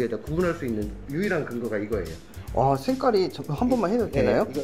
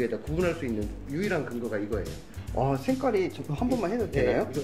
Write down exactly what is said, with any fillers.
구분할 수 있는 유일한 근거가 이거예요. 아, 색깔이 한 번만 해도 되나요? 네,